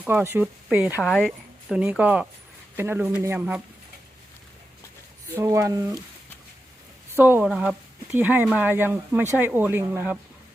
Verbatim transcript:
ก็ชุดเปท้ายตัวนี้ก็เป็นอลูมิเนียมครับส่วนโซ่นะครับที่ให้มายังไม่ใช่โอลิงนะครับ